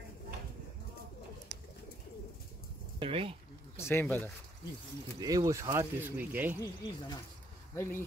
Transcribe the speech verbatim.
Right? Same, brother. It was hot this week, eh?